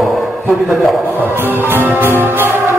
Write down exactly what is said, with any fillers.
听不得了。